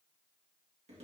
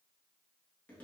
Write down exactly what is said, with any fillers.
(no speech)